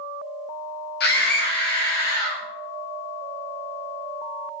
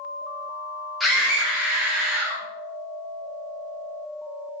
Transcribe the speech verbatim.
(no speech)